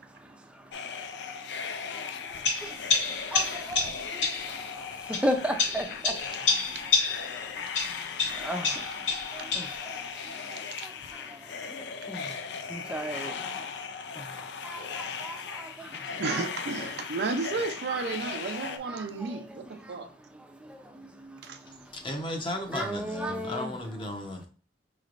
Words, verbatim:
I'm tired. Man, this is Friday night. Let's want to meet. What the fuck? Anybody talk about nothing? I don't want to be the only one.